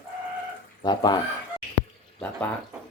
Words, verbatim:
Bapak, Bapak.